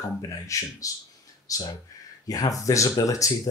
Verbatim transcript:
combinations. So you have visibility